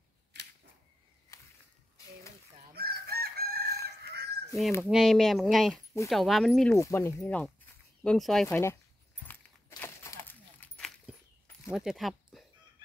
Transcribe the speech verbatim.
แม่บักไงแม่บักไงมึงเจ้าว่ามันมีลูกบ่นี่พี่น้องเบิ้งซอยข่อยเนี่ยว่าจะทับ